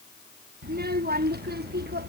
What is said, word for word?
No one, because Peacock